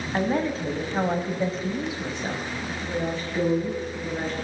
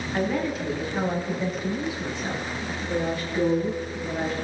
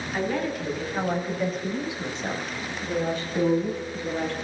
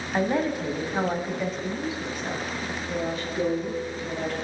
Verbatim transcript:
I meditated how I could best amuse myself, what I should go, what I should